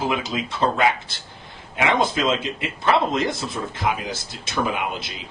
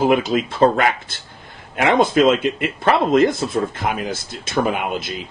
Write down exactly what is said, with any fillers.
politically correct. And I almost feel like it, it probably is some sort of communist terminology